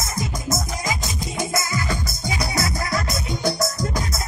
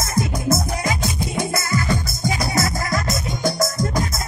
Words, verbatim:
(no speech)